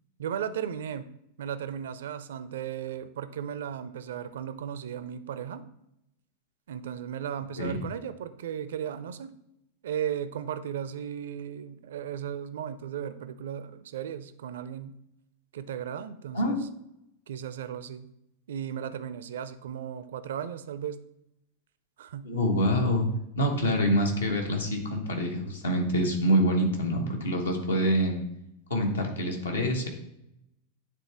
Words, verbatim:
Yo me la terminé, me la terminé hace bastante porque me la empecé a ver cuando conocí a mi pareja. Entonces me la empecé a ver con Sí. ella porque quería, no sé, eh, compartir así eh, esos momentos de ver películas, series con alguien que te agrada. Ah, Entonces quise hacerlo así. Y me la terminé, sí, así como cuatro años tal vez. oh, wow. No, claro, y más que verla así con pareja, justamente es muy bonito, ¿no? Porque los dos pueden comentar qué les parece.